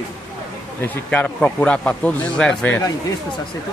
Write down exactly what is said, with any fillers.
Eles ficaram procurados para todos os eventos.